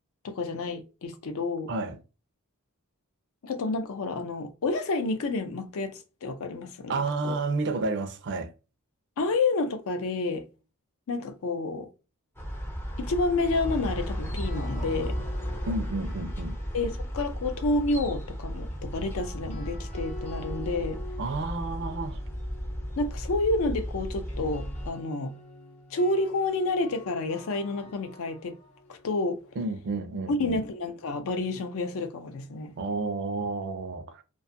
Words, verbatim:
とかじゃないですけど、はい。あとなんかほら、あの、お野菜肉で巻くやつってわかりますなんかこう、あー、見たことあります。はい。ああいうのとかで、なんかこう、一番メジャーなのあれ多分ピーマンで、うんうんうんうん。で、そこからこう豆苗とかも、とかレタスでもできてってなるんで、あなんかそういうのでこうちょっと、あの、調理法に慣れてから野菜の中身変えていくと、ー、うんうんうん無理なくうん。なんかバリエーション増やせるかもですね。あー。